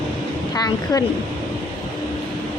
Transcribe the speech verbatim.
ทางขึ้น